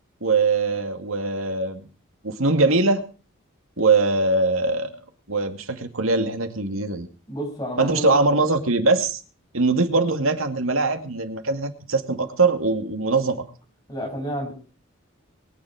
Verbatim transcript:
و... و... وفنون جميله، و... ومش فاكر الكليه اللي هناك الجديده دي. بص انا فانت مش تبقى برضو عمر منظر كبير، بس النضيف برضو هناك عند الملاعب ان المكان هناك متسيستم اكتر و- ومنظم اكتر. لا خلينا